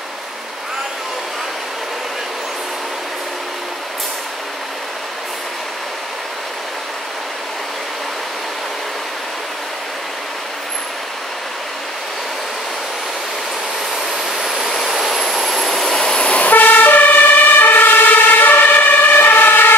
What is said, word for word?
(no speech)